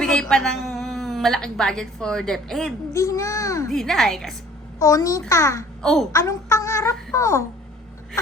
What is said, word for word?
Bigay pa ng malaking budget for DepEd. Hindi na. Hindi na eh. Kasi... O, Nita. Oh. Anong pangarap ko?